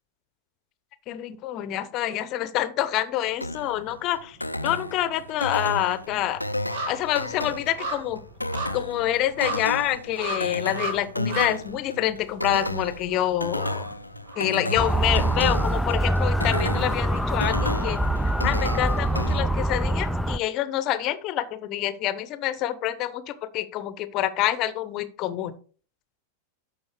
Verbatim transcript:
Qué rico, ya está, ya se me está antojando eso. Nunca, no, nunca había, tra- ah, tra- ah, se me, se me olvida que como, como eres de allá, que la de la comida es muy diferente comprada como la que yo, que la- yo me, veo, como por ejemplo, y también le había dicho a alguien que, ah, me encantan mucho las quesadillas y ellos no sabían que la quesadilla, y a mí se me sorprende mucho porque como que por acá es algo muy común.